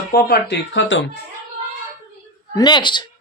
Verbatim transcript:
Property खत्म। Next